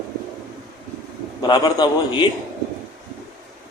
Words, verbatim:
बराबर था वो हीट